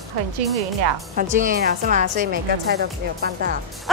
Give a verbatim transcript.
很均匀了，很均匀了是吗？所以每个菜都有拌到。嗯